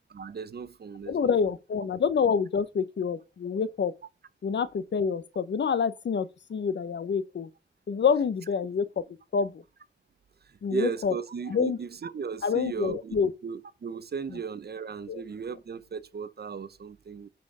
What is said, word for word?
Ah, there's no phone. I There's don't know no whether phone. your phone, I don't know what will just wake you up. You wake up, you now prepare your stuff. You're not allowed senior to see you that you're awake. Oh. If you don't ring the bell and you wake up, it's trouble. You wake Yes, up, because if, arrange, if seniors see arrange your your clothes. you, you will send you on errands. Maybe you help them fetch water or something.